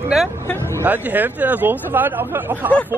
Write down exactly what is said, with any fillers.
Ne? Ja, die Hälfte der Soße war halt auf der, auf der